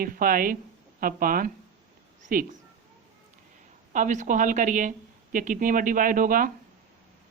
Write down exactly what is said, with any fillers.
Five upon six. अब इसको हल करिए, ये कितनी बार डिवाइड होगा,